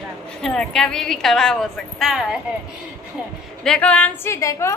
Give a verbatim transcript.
कभी भी खराब हो सकता है। देखो अंशी, देखो